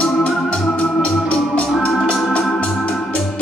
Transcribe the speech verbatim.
(no speech)